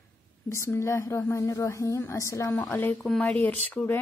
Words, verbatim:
Bismillahirrahmanirrahim. Assalamu alaikum my dear students.